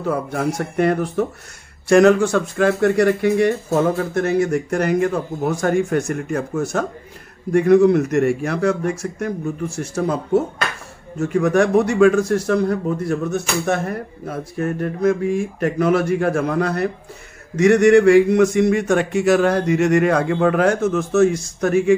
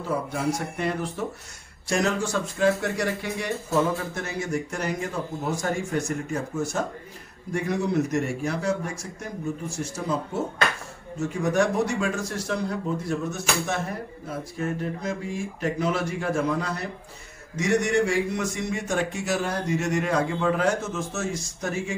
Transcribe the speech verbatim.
तो आप जान सकते हैं दोस्तों। चैनल को सब्सक्राइब करके रखेंगे, फॉलो करते रहेंगे, देखते रहेंगे तो आपको बहुत सारी फैसिलिटी आपको ऐसा देखने को मिलती रहेगी। यहाँ पे आप देख सकते हैं ब्लूटूथ सिस्टम आपको जो कि बताया बहुत ही बेटर सिस्टम है, बहुत ही ज़बरदस्त चलता है। आज के डेट में अभी टेक्नोलॉजी का ज़माना है, धीरे धीरे वेइंग मशीन भी तरक्की कर रहा है, धीरे धीरे आगे बढ़ रहा है। तो दोस्तों इस तरीके